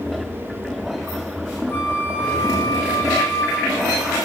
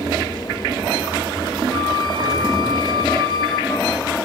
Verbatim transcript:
(no speech)